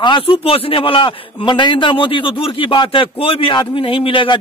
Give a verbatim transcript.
आंसू पोंछने वाला नरेंद्र मोदी तो दूर की बात है, कोई भी आदमी नहीं मिलेगा